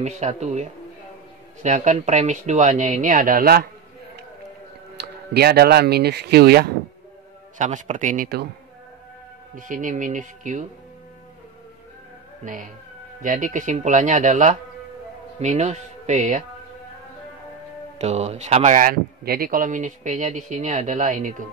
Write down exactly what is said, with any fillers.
premis satu ya. Sedangkan premis dua nya ini adalah dia adalah minus Q ya. Sama seperti ini tuh. Di sini minus Q. Nah, jadi kesimpulannya adalah minus P ya. Tuh, sama kan? Jadi kalau minus P nya di sini adalah ini tuh.